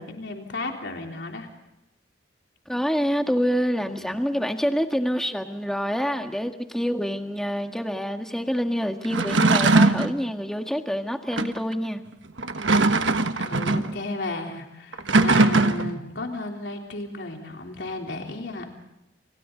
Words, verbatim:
Làm tab rồi này nọ đó. Có nha, tôi làm sẵn mấy cái bản checklist trên Notion rồi á, để tôi chia quyền nhờ cho bà, tôi share cái link rồi chia quyền cho bà coi thử nha, rồi vô check rồi note thêm cho tôi nha. Ok bà, à, có nên livestream rồi nọ không ta để